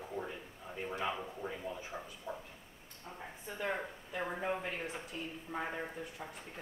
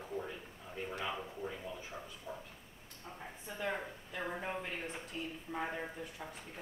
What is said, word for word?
recorded. Uh, they were not recording while the truck was parked. Okay, so there there were no videos obtained from either of those trucks because